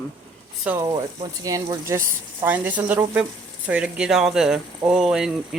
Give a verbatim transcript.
So once again, we're just frying this a little bit so it'll get all the oil and, you